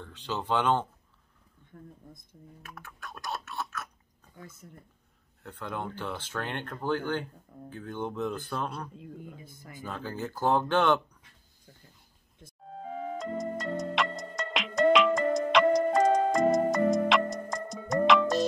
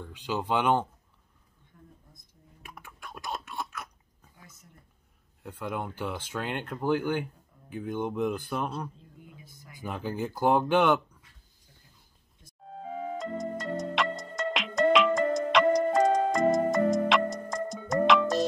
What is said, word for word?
So if I don't, I haven't lost oh, I said it. If I don't uh, strain it completely, uh-oh. Give you a little bit of something, it's not going to get clogged up.